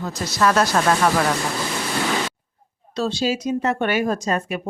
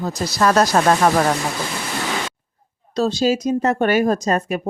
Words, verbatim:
হচ্ছে সাদা সাদা খাবার রান্না করব। তো সেই চিন্তা করেই হচ্ছে আজকে